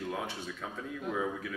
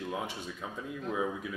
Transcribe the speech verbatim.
launch as a company, where are we going to